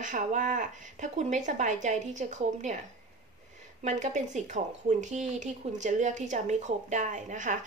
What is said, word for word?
นะคะว่าถ้าคุณไม่สบายใจที่จะคบเนี่ยมันก็เป็นสิทธิ์ของคุณที่ที่คุณจะเลือกที่จะไม่คบได้นะคะ